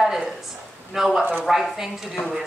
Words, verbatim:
that is, know what the right thing to do is.